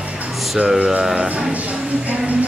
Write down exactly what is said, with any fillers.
So uh,